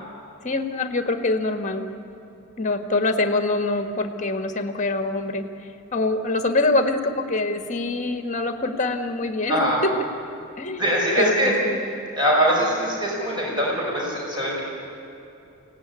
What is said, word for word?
Sí, es nor yo creo que es normal. No, todo lo hacemos, no no porque uno sea mujer o hombre. O los hombres a veces como que sí, no lo ocultan muy bien. Ajá. Sí, es es Pero pues sí. que a a veces es es como inevitable porque a veces se se ve